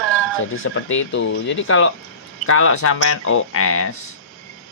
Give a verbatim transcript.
Jadi seperti itu. Jadi kalau kalau sampean O S